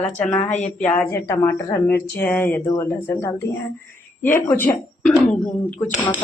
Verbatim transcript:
काला चना है, ये प्याज है, टमाटर है, मिर्च है, ये दो लहसुन डाल दिए हैं, ये कुछ कुछ मसाला